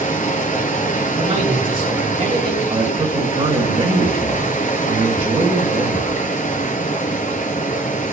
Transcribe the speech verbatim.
The night is decided. Anything on a triple turn and win. Enjoy your day.